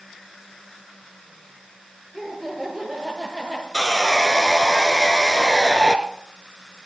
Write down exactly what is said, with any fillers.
(no speech)